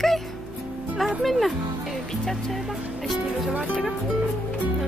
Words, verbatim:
okei okay., läheb minna. piitsad sööma, hästi ilusa vaatega.